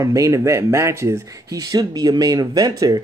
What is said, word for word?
main event matches. He should be a main eventer.